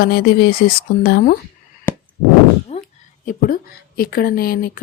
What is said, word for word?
అనేది వేసేసుకుందాము. ఇప్పుడు ఇక్కడ నేను ఇక్కడ